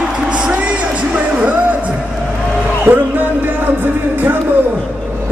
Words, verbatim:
You can see, as you may have heard, we're a man down, Vivian Campbell.